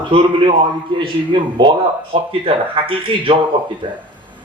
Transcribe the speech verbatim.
to'rt million oylikka yashaydigan bola qolib ketadi, haqiqiy joy qolib ketadi.